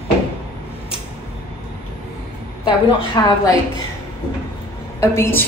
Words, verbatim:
that we don't have like a beach